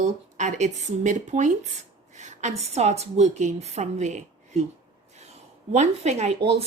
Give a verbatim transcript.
at its midpoint and start working from there. One thing I also